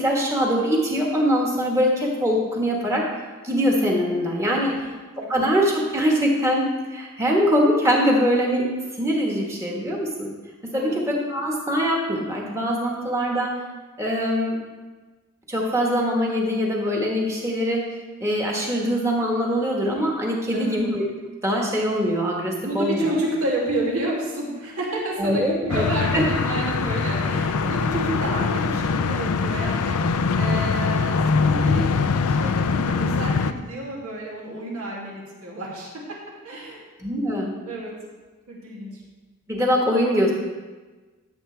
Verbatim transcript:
aşağı doğru itiyor. Ondan sonra böyle catwalk'unu yaparak gidiyor senin önünden. Yani o kadar çok gerçekten hem komik hem de böyle, hani, sinir edici bir şey, biliyor musun? Mesela bir köpek bunu asla yapmıyor. Belki bazı noktalarda, emm, çok fazla mama yediği ya da böyle, hani, bir şeyleri, eee, aşırdığı zamanlar oluyordur ama, hani, Hı kedi gibi hı. daha şey olmuyor, agresif Bunu bir olmuyor. çocuk da yapıyor, biliyor musun? Sana Öyle mi? döverken aynen öyle. Bir kedi de aynı şekilde yapıyor ya. Eee, sonra bir başka bir kedi mesela gidiyor ve böyle onu oyun hâline getiriyorlar. Değil mi? Evet, çok ilginç. Bir de bak oyun diyorsun.